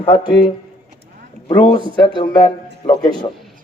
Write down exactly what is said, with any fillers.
Party Blue Settlement Location.